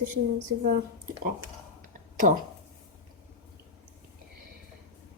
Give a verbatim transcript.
To się nazywa o, to.